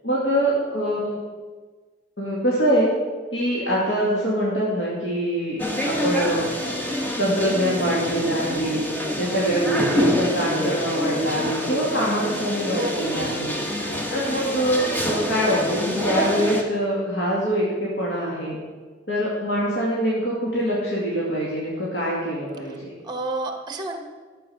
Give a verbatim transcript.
मग अ, अ, कसं आहे, की आता जसं म्हणतात ना, की ते सगळं तंत्रज्ञान वाढलेलं आहे. त्या सगळ्या गोष्टींचा ताणतणाव वाढला आहे किंवा कामाचा पण प्रॉब्लेम आहे. तर मग अ, काय वाटतं, की त्यावेळेस अ, हा जो एकटेपणा आहे, तर माणसाने नेमकं कुठे लक्ष दिलं पाहिजे? नेमकं काय केलं पाहिजे? अ, असं म्हण